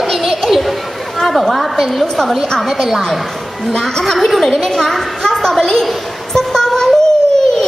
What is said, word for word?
ทีนี้เอ๊ะถ้าบอกว่าเป็นลูกสตรอเบอรี่อ่าไม่เป็นไรนะทำให้ดูหน่อยได้ไหมคะถ้าสตรอเบอรี่สตรอเบอรี่